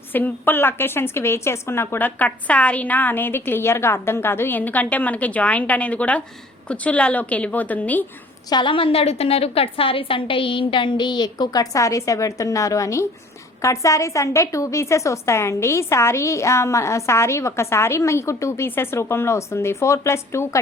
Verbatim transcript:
Simple లొకేషన్స్కి wear చేసుకున్నా కూడా cut శారీనా అనేది క్లియర్గా అర్థం కాదు, ఎందుకంటే మనకి జాయింట్ అనేది కూడా కుచ్చుళ్ళలోకి వెళ్ళిపోతుంది. చాలామంది అడుగుతున్నారు కట్ శారీస్ అంటే ఏంటండి, ఎక్కువ కట్ శారీసే పెడుతున్నారు అని. కట్ శారీస్ అంటే టూ పీసెస్ వస్తాయండి. శారీ శారీ ఒక శారీ మీకు టూ పీసెస్ రూపంలో వస్తుంది. Four plus two